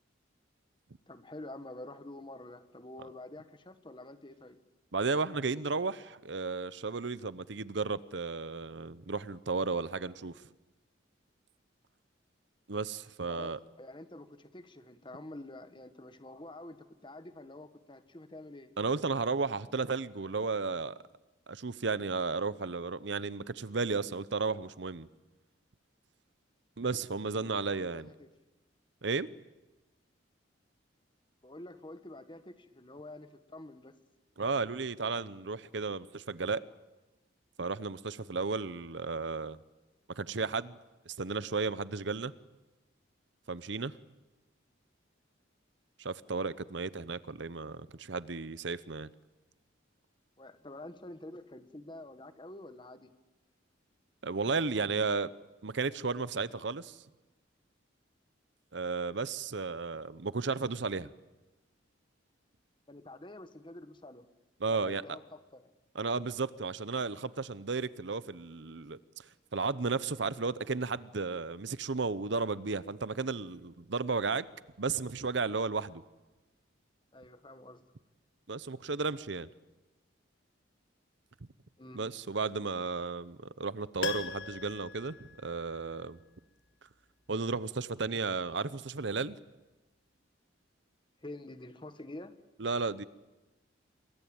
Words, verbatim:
طب حلو يا عم، ابقى اروح ادوقه مره ده. طب وبعديها كشفت ولا عملت ايه طيب؟ بعدها بقى احنا جايين نروح، آه، الشباب قالوا لي طب ما تيجي تجرب ت- نروح للطوارئ ولا حاجه نشوف. بس ف اه يعني انت ما كنتش هتكشف، انت هم اللي يعني انت مش موجوع قوي، انت كنت عادي، فاللي هو كنت هتشوف هتعمل ايه. انا قلت انا هروح احط لها تلج واللي هو اشوف يعني اروح ولا بروح. يعني ما كانتش في بالي اصلا، قلت اروح مش مهم. بس فهم زنوا عليا فقلت يعني. بعديها تكشف. ايه. بقول لك فقلت بعديها تكشف، اللي هو يعني تطمن بس. اه قالوا لي تعالى نروح كده مستشفى الجلاء. فرحنا المستشفى في الاول، آه ما كانش فيها حد. استنينا شويه ما حدش جالنا. فمشينا. مش عارف الطوارئ كانت ميته هناك ولا ايه، ما كانش في حد يسعفنا يعني. و... طب انا عندي سؤال، انت رجلك كانت بتسيب ده وجعك قوي ولا عادي؟ آه والله ال- يعني آه ما كانتش شاورما في ساعتها خالص. آه بس آه ما كنتش عارف ادوس عليها. كانت عاديه بس مش قادر تدوس عليها، اه ولا يعني اللي هو الخبطه؟ انا اه بالظبط عشان انا الخبط عشان دايركت اللي هو في ال... في العظم نفسه، فعارف اللي هو اكن حد آه، مسك شومه وضربك بيها، فانت مكان الضربه وجعك بس ما فيش وجع اللي هو لوحده. ايوه فاهم قصدك. بس وما كنتش قادر امشي يعني. امم. بس وبعد ما رحنا الطوارئ ومحدش جالنا وكده، آه قلنا نروح مستشفى تانية. عارف مستشفى الهلال؟ فين دي؟ دي في مصر الجديده؟ لا لا دي